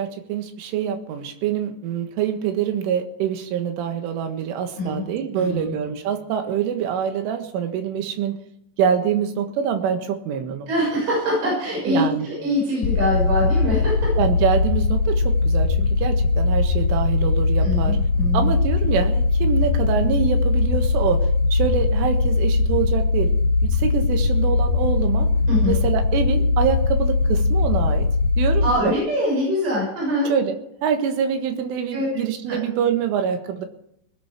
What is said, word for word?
Gerçekten hiçbir şey yapmamış. Benim, ımm, kayınpederim de ev işlerine dâhil olan biri Hı asla hı. değil, Hı böyle hı. görmüş. Hatta öyle bir aileden sonra benim eşimin geldiğimiz noktadan ben çok memnunum. Eğit Yani eğitildi galiba, değil mi? Yani geldiğimiz nokta çok güzel çünkü gerçekten her şeye dâhil olur, Hı hı. yapar Hı hı. ama diyorum ya, kim ne kadar neyi yapabiliyorsa o. Şöyle, herkes eşit olacak değil. üç sekiz yaşında olan oğluma Hı hı. mesela evin ayakkabılık kısmı ona ait. Diyorum ki A, öyle bak mi? Ne güzel. Hı hı. şöyle, herkes eve girdiğinde evin Evet. girişinde bir bölme var ayakkabılık.